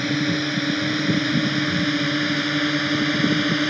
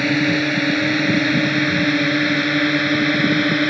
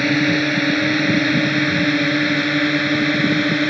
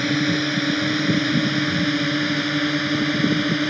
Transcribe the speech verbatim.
(no speech)